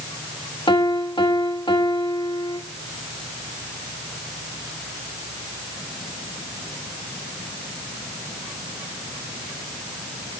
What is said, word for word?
(no speech)